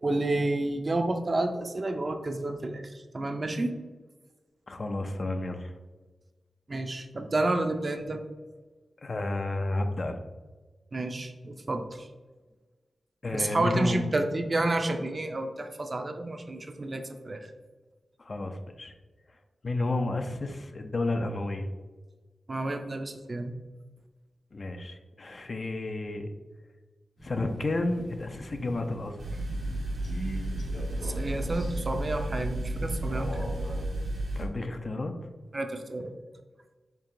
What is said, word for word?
واللي يجاوب اكتر عدد اسئله يبقى هو الكسبان في الاخر. تمام ماشي. خلاص تمام يلا. ماشي، ابدا انا ولا تبدا انت؟ آه هبدأ أنا. ماشي اتفضل. بس آه حاول تمشي مين؟ بترتيب يعني عشان ايه، او تحفظ عددهم عشان نشوف مين اللي هيكسب في الاخر. خلاص ماشي. مين هو مؤسس الدولة الأموية؟ معاوية بن ابي سفيان. ماشي. في سنة كام اتأسست جامعة الأزهر؟ بس هي سنة تسعمية وحاجة، مش فاكر تسعمية وكام. طب ديك اختيارات؟ هات اختيار.